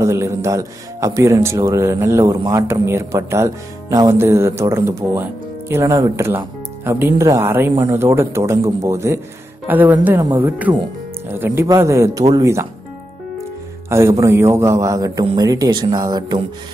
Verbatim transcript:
இருந்தால், அப்பியரன்ஸில் ஒரு நல்ல ஒரு மாற்றம் ஏற்பட்டால் நான் வந்து தொடர்ந்து போவேன், இல்லைனா விட்டுடலாம் அப்படின்ற அரை மனதோடு தொடங்கும் போது அதை வந்து நம்ம விட்டுருவோம். அது கண்டிப்பாக அது தோல்வி தான். அதுக்கப்புறம் யோகாவாகட்டும், மெடிடேஷன் ஆகட்டும்,